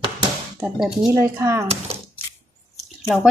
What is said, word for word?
ตัดแบบนี้เลยค่ะเราก็